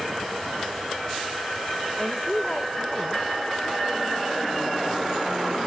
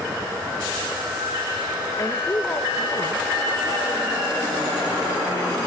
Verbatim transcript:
And he like,